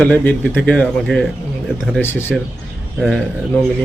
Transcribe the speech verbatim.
BNP থেকে আমাকে ধানের শীষের নমিনি